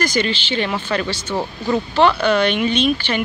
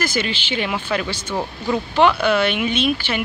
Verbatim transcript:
se riusciremo a fare questo gruppo, eh, in link, cioè in